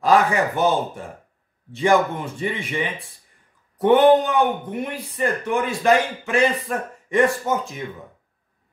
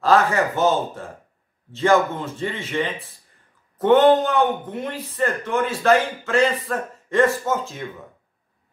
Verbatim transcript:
a revolta de alguns dirigentes com alguns setores da imprensa esportiva.